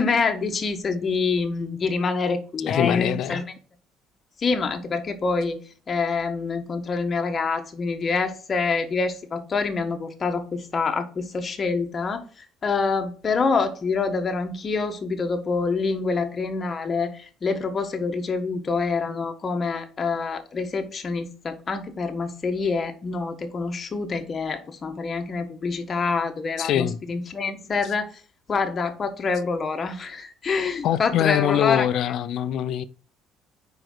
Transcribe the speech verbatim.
me ha deciso di, di rimanere qui. Eh, io Rimanere. inizialmente sì, ma anche perché poi ehm, ho incontrato il mio ragazzo, quindi diverse- diversi fattori mi hanno portato a questa, a questa scelta. Eh, però ti dirò davvero anch'io, subito dopo Lingue la triennale, le proposte che ho ricevuto erano come eh, receptionist anche per masserie note, conosciute, che possono fare anche nelle pubblicità dove vanno Sì, ospiti influencer. Guarda, quattro euro l'ora. quattro quattro euro euro l'ora. l'ora, mamma mia.